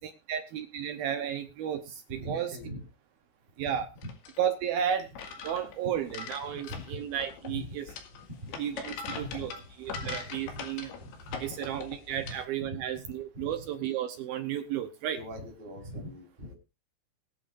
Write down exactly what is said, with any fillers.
think that he didn't have any clothes because he, yeah, because they had gone old. Now he seems like he is he needs new clothes. He is uh, he is seeing his surrounding that everyone has new clothes, so he also want new clothes, So right? why did they also need to